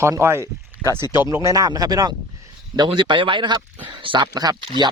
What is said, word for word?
คอนอ้อยกะสิจมลงในน้ำนะครับพี่น้องเดี๋ยวผมสิไปไว้นะครับสับนะครับเหยียบ